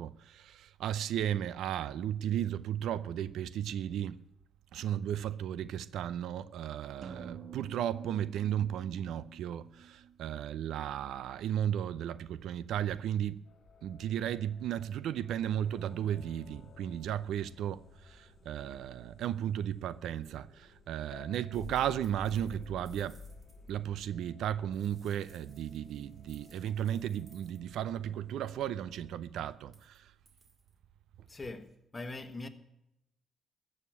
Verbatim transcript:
assieme all'utilizzo purtroppo dei pesticidi sono due fattori che stanno eh, purtroppo mettendo un po' in ginocchio eh, la, il mondo dell'apicoltura in Italia. Quindi ti direi di, innanzitutto dipende molto da dove vivi, quindi già questo eh, è un punto di partenza. Eh, nel tuo caso immagino che tu abbia la possibilità comunque eh, di, di, di, di eventualmente di, di, di fare un'apicoltura fuori da un centro abitato. Sì, ma i miei, miei